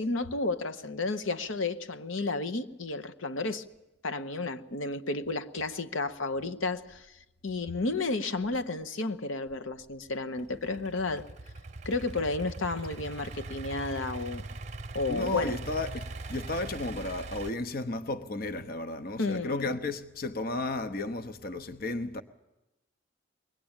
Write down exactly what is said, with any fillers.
no tuvo trascendencia. Yo de hecho ni la vi y El Resplandor es para mí una de mis películas clásicas favoritas y ni me llamó la atención querer verla, sinceramente, pero es verdad. Creo que por ahí no estaba muy bien marketineada o, o No, y bueno, estaba, y estaba hecha como para audiencias más popconeras, la verdad, ¿no? O sea, creo que mm, antes se tomaba, digamos, hasta los setenta